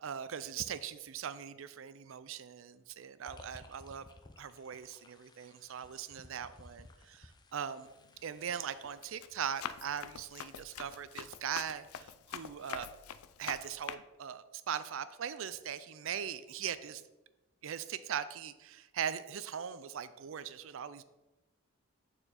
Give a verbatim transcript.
because it just takes you through so many different emotions, and I, I, I love her voice and everything, so I listen to that one. Um, and then like on TikTok, I recently discovered this guy who uh, had this whole uh, Spotify playlist that he made. He had this, his TikTok, he had, his home was like gorgeous with all these